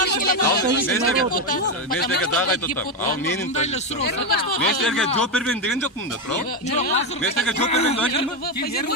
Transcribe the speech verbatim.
Мен дагы айтып атам. Ал менин позициям. Мен силерге жооп бербейм деген жокмун да, туурабы? Мен силерге жооп бербейм деп айтамбы?